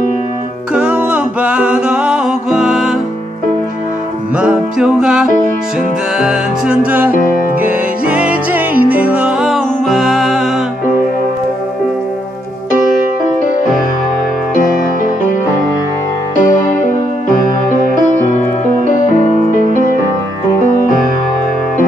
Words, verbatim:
跟我把刀挂，马票卡，圣诞真的给已经你了吧？